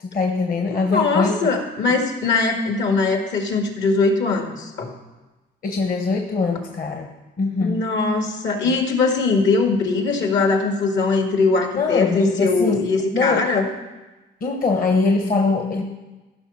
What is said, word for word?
Você tá entendendo? A vergonha. Nossa, mas na época, então, na época você tinha tipo dezoito anos. Eu tinha dezoito anos, cara. Uhum. Nossa, e tipo assim, deu briga, chegou a dar confusão entre o Não, arquiteto e briga seu e assim. esse Não, cara? então, aí ele falou.